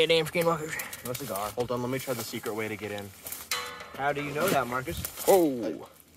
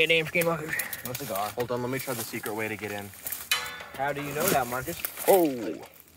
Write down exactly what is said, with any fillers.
Damn skinwalkers. No cigar. Hold on, let me try the secret way to get in. How do you know that, Marcus? Oh!